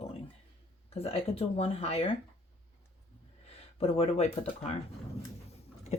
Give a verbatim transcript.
going, because I could do one higher, but where do I put the car? If